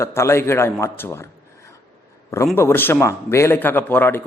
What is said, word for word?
தலைகீழாய் மாற்றுவார். ரொம்ப வருஷமாக வேலைக்காக போராடி